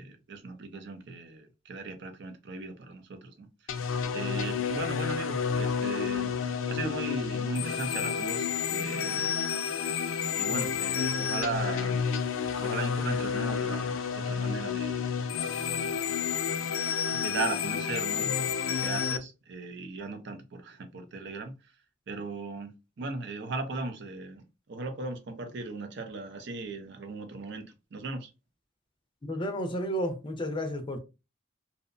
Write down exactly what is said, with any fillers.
es una aplicación que quedaría prácticamente prohibida para nosotros, ¿no? Eh, bueno, bueno amigos, este, ha sido muy, muy interesante hablar con vos, eh, y bueno, eh, ojalá, ojalá encuentres una otra, otra manera de, de dar a conocer, ¿no?, lo que haces, eh, y ya no tanto por, por Telegram, pero bueno, eh, ojalá podamos, eh, ojalá podamos compartir una charla así en algún otro momento. Nos vemos. Nos vemos, amigo. Muchas gracias por